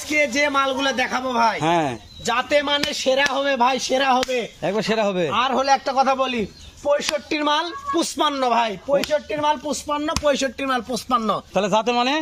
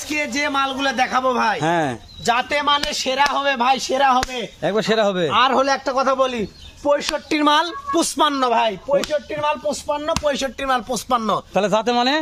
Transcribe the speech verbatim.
কে যে মালগুলো দেখাবো ভাই, হ্যাঁ যাতে মানে সেরা হবে ভাই, সেরা হবে একবার সেরা হবে। আর হলে একটা কথা বলি, পঁয়ষট্টির মাল পুষ্পান্ন ভাই, পঁয়ষট্টির মাল পুষ্পান্ন, পঁয়ষট্টির মাল পুষ্পান্ন, তাহলে যাতে মানে